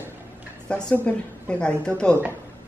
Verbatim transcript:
Está súper pegadito todo.